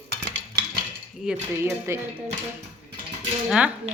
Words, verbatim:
येते येते हा